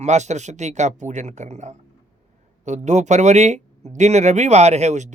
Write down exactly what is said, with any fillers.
माँ सरस्वती का पूजन करना। तो दो फरवरी दिन रविवार है, उस